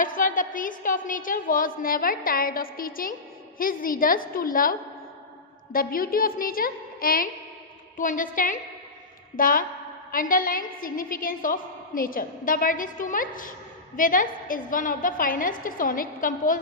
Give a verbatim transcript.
Wordsworth, the priest of nature, was never tired of teaching his readers to love the beauty of nature and to understand the underlying significance of nature. The word is too much. Vedas is one of the finest sonnets composed